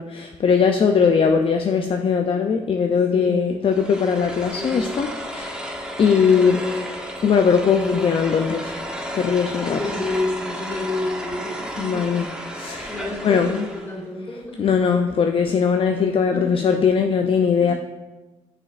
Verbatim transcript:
Pero ya es otro día porque ya se me está haciendo tarde y me tengo que, tengo que preparar la clase esta. Y bueno, pero el juego funcionando. Te ríes un rato. Vale. Bueno, no, no, porque si no van a decir que vaya profesor tiene, que no tiene ni idea.